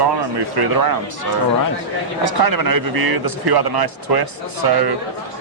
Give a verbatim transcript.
on and move through the rounds. So all right. That's kind of an overview. There's a few other nice twists. So